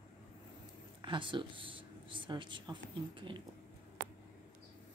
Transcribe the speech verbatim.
Asus Search of Incredible.